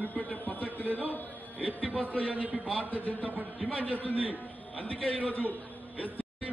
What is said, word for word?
పెట్టే ప్రసక్తి లేదు, ఎట్టి బస్సులు అని చెప్పి భారతీయ జనతా పార్టీ డిమాండ్ చేస్తుంది. అందుకే ఈ రోజు